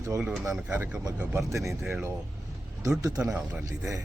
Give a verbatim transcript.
ನಿಜವಾಗ್ಲೂ ನಾನು ಕಾರ್ಯಕ್ರಮಕ್ಕೆ ಬರ್ತೀನಿ ಅಂತ ಹೇಳೋ ದೊಡ್ಡತನ ಅವರಲ್ಲಿದೆ.